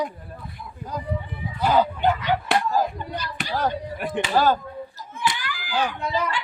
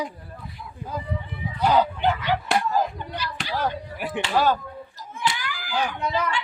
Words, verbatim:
Ah! Ah! Ah!